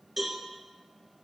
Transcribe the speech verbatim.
(no speech)